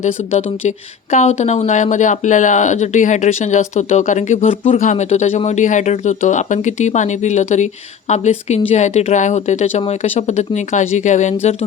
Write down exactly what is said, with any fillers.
ते सुद्धा तुमचे काय होतं ना, उन्हाळ्यामध्ये आपल्याला जे डिहायड्रेशन जास्त होतं, कारण की भरपूर घाम येतो, त्याच्यामुळे डिहायड्रेट होतं. आपण कितीही पाणी पिलं तरी आपली स्किन जी आहे ती ड्राय होते. त्याच्यामुळे कशा पद्धतीने काळजी घ्यावी, आणि जर